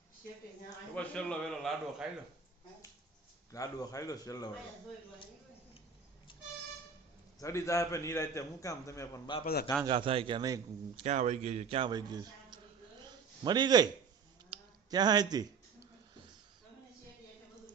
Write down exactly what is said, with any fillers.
બસ છેલ્લો વેલો લાડવો ખાઈ લો, લાડવો ખાઈ લો છેલ્લો વેલો ચડી જાય પે નિરાતે હું કામ તમે પણ બા પાછા કાંગા થાય કે નહીં ક્યાં વહી ગઈ છે ક્યાં વહી ગઈ છે મળી ગઈ ક્યાં હતી